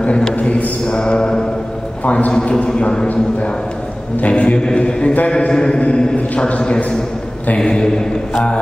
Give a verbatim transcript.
And the case uh, finds you guilty beyond reasonable doubt. Thank you. The indictment is the charges against you. Thank you. Uh,